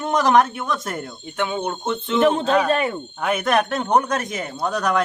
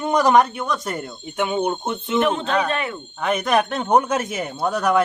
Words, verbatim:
મારી જેવો જ છે રહ્યો. એ તો હું ઓળખું જ છું. હું થઈ જાય. હા, એ તો એક્ટિંગ ફોન કરી છે મોદો થવા.